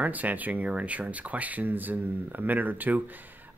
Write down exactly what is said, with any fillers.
answering your insurance questions in a minute or two.